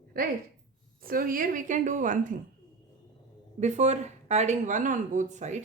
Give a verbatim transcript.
right? So here we can do one thing. Before adding one on both sides,